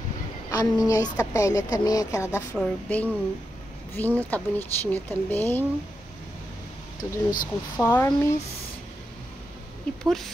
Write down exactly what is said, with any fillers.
A minha estapélia também, aquela da flor bem vinho, tá bonitinha também. Tudo nos conformes. E por